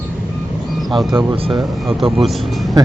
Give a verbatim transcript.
autobus autobus